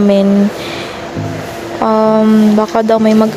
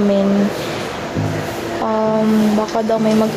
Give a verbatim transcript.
Um, baka daw may mag